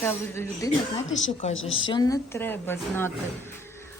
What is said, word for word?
Ця людина, знаєте, що каже? Що не треба знати